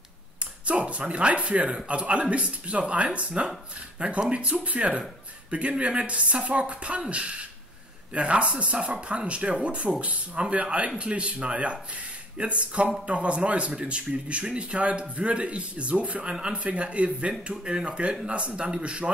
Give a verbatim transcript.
So, das waren die Reitpferde, also alle Mist, bis auf eins. Ne? Dann kommen die Zugpferde. Beginnen wir mit Suffolk Punch. Der Rasse Suffolk Punch, der Rotfuchs, haben wir eigentlich, naja, jetzt kommt noch was Neues mit ins Spiel. Die Geschwindigkeit würde ich so für einen Anfänger eventuell noch gelten lassen, dann die Beschleunigung.